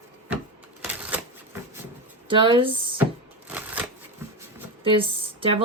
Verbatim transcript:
Does this devil